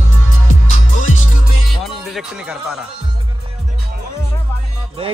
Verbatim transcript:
Phone detect नहीं कर पा रहा।